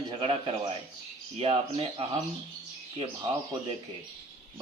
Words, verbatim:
झगड़ा करवाए या अपने अहम के भाव को देखे